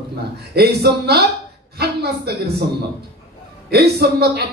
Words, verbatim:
না, এই সুন্নাত খান্নাস ত্যাগের সুন্নাত। এই সুন্নাত